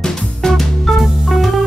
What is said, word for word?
(no speech)